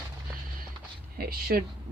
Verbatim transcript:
It should